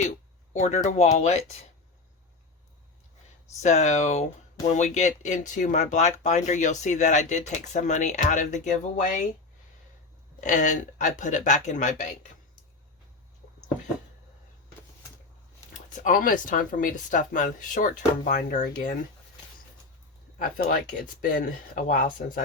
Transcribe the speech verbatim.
ordered a wallet. So when we get into my black binder, you'll see that I did take some money out of the giveaway and I put it back in my bank. It's almost time for me to stuff my short-term binder again. I feel like it's been a while since I